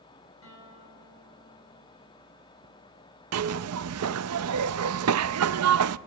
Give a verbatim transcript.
(no speech)